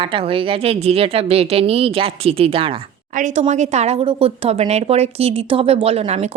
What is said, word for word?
আটা হয়ে গেছে, জিরেটা বেটে নিয়ে যাচ্ছি, তুই দাঁড়া। আরে তোমাকে তাড়াহুড়ো করতে হবে না, এরপরে কি দিতে হবে বলো না, আমি